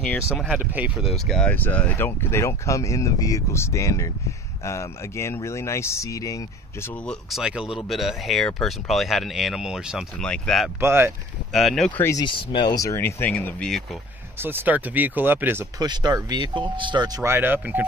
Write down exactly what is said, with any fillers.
here. Someone had to pay for those guys. Uh, they don't they don't come in the vehicle standard. Um, again, really nice seating. Just looks like a little bit of hair. Person probably had an animal or something like that. But uh, no crazy smells or anything in the vehicle. So let's start the vehicle up. It is a push start vehicle. Starts right up and